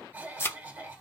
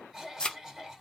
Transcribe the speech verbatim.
(no speech)